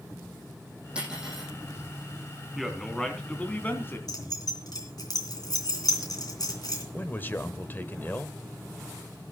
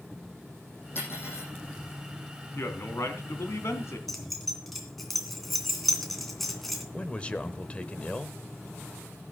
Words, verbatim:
You have no right to believe anything. When was your uncle taken ill?